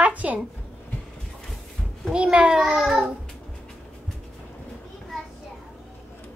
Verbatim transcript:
Watching. Nemo.